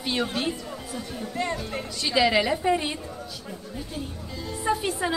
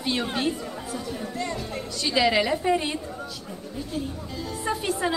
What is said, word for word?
Fi iubit, să fi iubit, și de rele ferit, și de rele ferit, să fi sănătos.